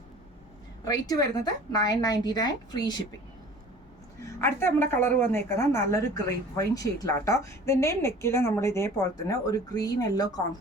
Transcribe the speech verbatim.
Rate വരുന്നത് nine ninety nine free shipping. അടുത്ത നമ്മുടെ കളർ വന്നേക്കുന്നത് നല്ലൊരു ഗ്രേപ്പ് വൈൻ ഷെയ്ഡിലാട്ടോ. ഇതിൻ്റെയും നെക്കിൽ നമ്മുടെ ഇതേപോലെ തന്നെ ഒരു ഗ്രീൻ യെല്ലോ